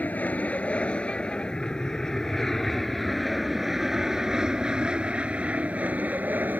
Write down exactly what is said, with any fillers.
(no speech)